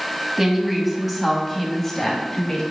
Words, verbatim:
Danny Reeves himself came instead and made